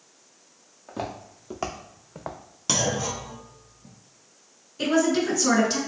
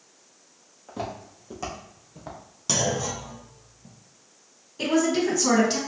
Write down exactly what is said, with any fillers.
It was a different sort of